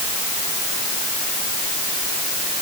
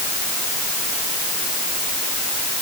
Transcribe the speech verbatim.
(no speech)